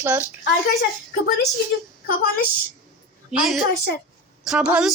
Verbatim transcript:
Arkadaşlar kapanış video kapanış Video, arkadaşlar kapanış